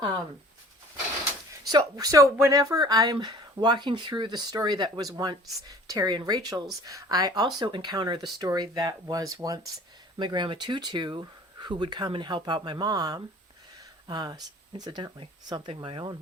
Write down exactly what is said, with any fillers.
Um, so, so whenever I'm walking through the story that was once Terry and Rachel's, I also encounter the story that was once my grandma Tutu, who would come and help out my mom. Uh, incidentally, something my own